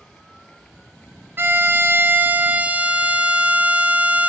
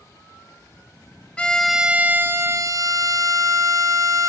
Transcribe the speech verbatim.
(no speech)